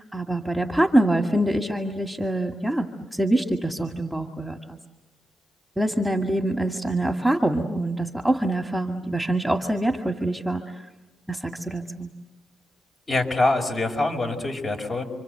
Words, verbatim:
Aber bei der Partnerwahl finde ich eigentlich, äh, ja, sehr wichtig, dass du auf den Bauch gehört hast. Alles in deinem Leben ist eine Erfahrung und das war auch eine Erfahrung, die wahrscheinlich auch sehr wertvoll für dich war. Was sagst du dazu? Ja klar, also die Erfahrung war natürlich wertvoll.